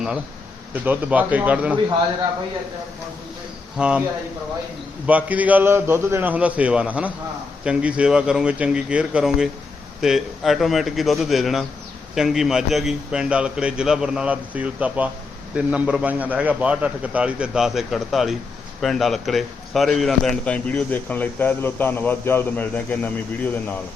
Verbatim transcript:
ਨਾਲ ਤੇ ਦੁੱਧ ਬਾਕੀ ਕੱਢ ਦੇਣਾ ਹਾਜ਼ਰ ਆ ਭਾਈ ਅੱਜ ਹਾਂ ਬਾਕੀ ਦੀ ਗੱਲ ਦੁੱਧ ਦੇਣਾ ਹੁੰਦਾ ਸੇਵਾ ਨਾਲ ਹਨਾ ਚੰਗੀ ਸੇਵਾ ਕਰੋਗੇ ਚੰਗੀ ਕੇਅਰ ਕਰੋਗੇ ਤੇ ਆਟੋਮੈਟਿਕ ਹੀ ਦੁੱਧ ਦੇ ਦੇਣਾ ਚੰਗੀ ਮੱਝ ਹੈਗੀ ਪਿੰਡ ਅਲਕੜੇ ਜ਼ਿਲ੍ਹਾ ਬਰਨਾਲਾ ਤਹਿਸੀਲ ਤਾਪਾ ਤੇ ਨੰਬਰ ਬਾਈਆਂ ਦਾ ਹੈਗਾ ਬਾਹਠ ਅੱਠ ਇਕਤਾਲੀ ਤੇ ਦਸ ਇੱਕ ਅੜਤਾਲੀ ਪਿੰਡ ਅਲਕੜੇ ਸਾਰੇ ਵੀਰਾਂ ਦਾ ਐਂਡ ਤਾਈਂ ਵੀਡੀਓ ਦੇਖਣ ਲਈ ਤਹਿ ਦਿਲੋਂ ਧੰਨਵਾਦ ਜਲਦ ਮਿਲਦੇ ਹਾਂ ਕਿ ਨਵੀਂ ਵੀਡੀਓ ਦੇ ਨਾਲ।